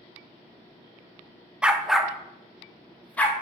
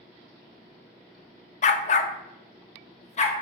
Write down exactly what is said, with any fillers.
(no speech)